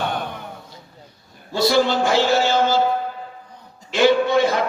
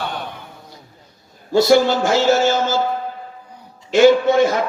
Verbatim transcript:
মুসলমান ভাইরা আমার, এরপরে